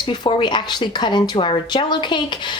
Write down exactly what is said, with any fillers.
before we actually cut into our Jell-O cake.